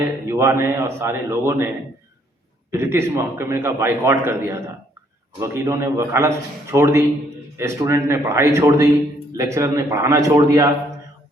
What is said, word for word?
युवा ने और सारे लोगों ने ब्रिटिश महकमे का बाइकआउट कर दिया था। वकीलों ने वकालत छोड़ दी, स्टूडेंट ने पढ़ाई छोड़ दी, लेक्चरर ने पढ़ाना छोड़ दिया